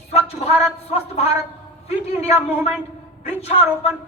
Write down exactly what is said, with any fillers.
स्वच्छ भारत, स्वस्थ Bharat, fit India movement, वृक्षारोपण